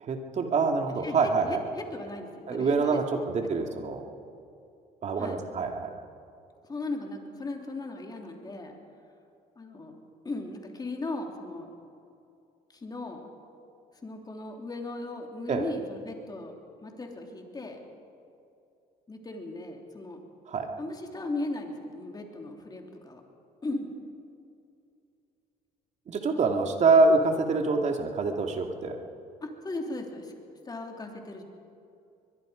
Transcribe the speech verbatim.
ヘッドああ、なるほど。ヘヘはいはいはい。ヘヘッドがないんですよ。え、上のなんかちょっと出てる、そのあ、分かりはい。ます。はいはい。そんなのがなくそれそんなのが嫌なんで、あの、なんか桐のその木のすのこの上のよ上ええ。にそのベッドマットレスを引いて寝てるんで、その、はい。あんまし下は見えないんですけども、ベッドのフレームとかは。じゃ、ちょっとあの、下浮かせてる状態ですよね、風通し良くて。あ、そうですそうです。し下を浮かせてる